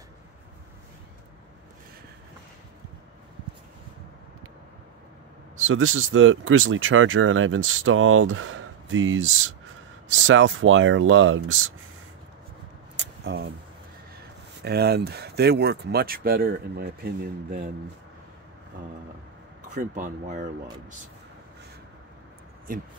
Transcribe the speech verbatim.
So this is the Grizzly charger, and I've installed these Southwire lugs. Um, and they work much better, in my opinion, than uh, crimp-on wire lugs. In,